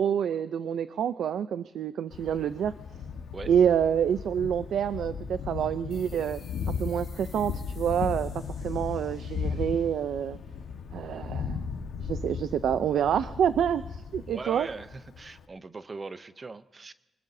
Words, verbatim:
et de mon écran quoi, hein, comme tu comme tu viens de le dire. Ouais. Et, euh, et sur le long terme, peut-être avoir une vie euh, un peu moins stressante, tu vois, euh, pas forcément euh, générer, euh, euh, je sais, je sais pas, on verra. Et ouais, toi ouais. On peut pas prévoir le futur. Hein.